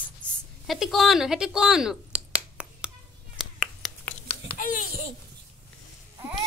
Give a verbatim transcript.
Hattie कौन Hattie कौन